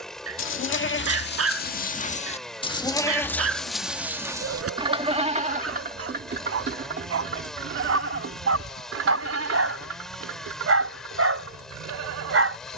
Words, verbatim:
(no speech)